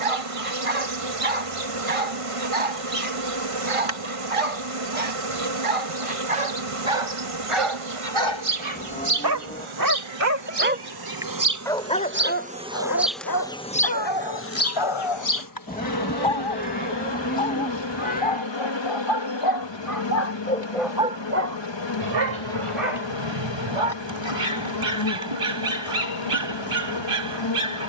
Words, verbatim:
(no speech)